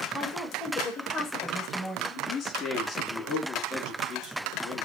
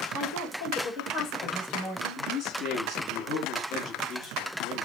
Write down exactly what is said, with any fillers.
I don't think it would be possible, Mister Morton. These days, in the Hoover education community,